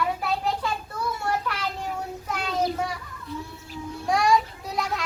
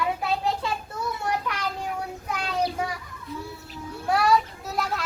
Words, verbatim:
अरे त्यापेक्षा तू मोठा आणि उंच आहे, मग